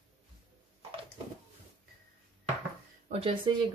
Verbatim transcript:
और जैसे ये